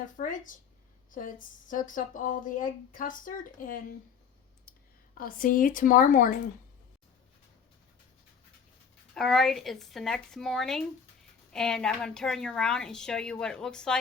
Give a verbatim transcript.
the fridge so it soaks up all the egg custard, and I'll see you tomorrow morning. Alright, it's the next morning, and I'm going to turn you around and show you what it looks like.